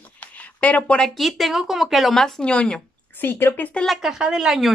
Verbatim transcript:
Pero por aquí tengo como que lo más ñoño. Sí, creo que esta es la caja de la ñoño.